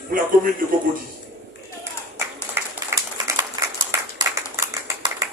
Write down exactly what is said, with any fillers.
pour la commune de Cocody.